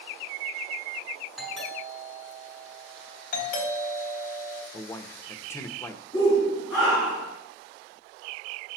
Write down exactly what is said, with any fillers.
A white at ten flight.